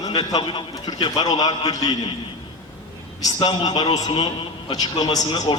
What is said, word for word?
ve tabii Türkiye Barolar Birliği'nin İstanbul Barosu'nun açıklamasını ortaya